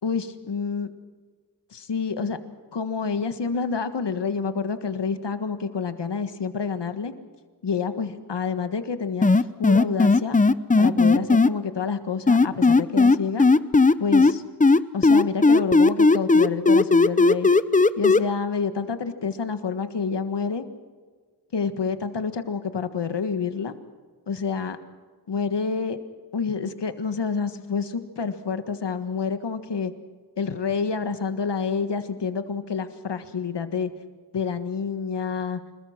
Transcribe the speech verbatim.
Uy, mm, sí, o sea, como ella siempre andaba con el rey, yo me acuerdo que el rey estaba como que con las ganas de siempre ganarle y ella pues además de que tenía full audacia para poder hacer como que todas las cosas, a pesar de que era ciega, pues, o sea, mira que logró como que cautivar el corazón del rey. Y o sea, me dio tanta tristeza en la forma que ella muere, que después de tanta lucha como que para poder revivirla, o sea, muere, uy, es que no sé, o sea, fue súper fuerte, o sea, muere como que el rey abrazándola a ella, sintiendo como que la fragilidad de, de la niña,